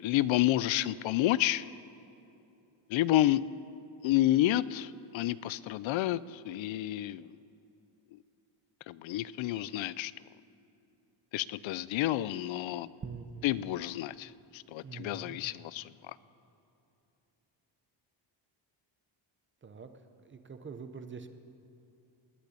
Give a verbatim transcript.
либо можешь им помочь, либо нет, они пострадают, и как бы никто не узнает, что ты что-то сделал, но ты будешь знать, что от тебя зависела судьба. Так, и какой выбор здесь?